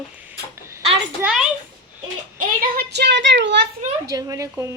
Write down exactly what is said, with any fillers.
আর guys এটা হচ্ছে আমাদের ওয়াশরুম যেখানে